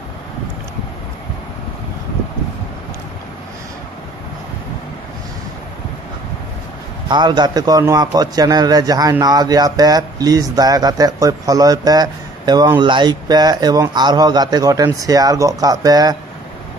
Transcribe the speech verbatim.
और गाते को नुआ को चैनल रे जहां नवा गया पे प्लीज दया गाते कोई फॉलो पे एवं लाइक पे एवं आरो गाते गोटेन शेयर गो का पे